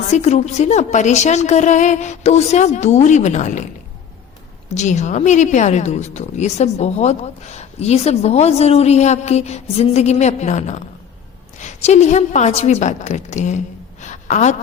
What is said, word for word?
मानसिक रूप से ना परेशान कर रहा है तो उसे आप दूर ही बना लें। जी हाँ मेरे प्यारे दोस्तों, ये सब बहुत ये सब बहुत जरूरी है आपकी जिंदगी में अपनाना। चलिए हम पांचवी बात करते हैं, आत्म